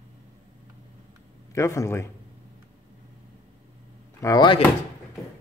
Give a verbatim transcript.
Definitely. I like it.